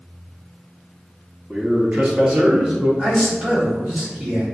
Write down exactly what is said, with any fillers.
We were trespassers, but I suppose, he added,